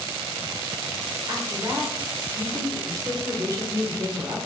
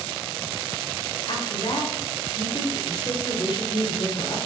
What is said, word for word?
After that, you can simply distribute the paper up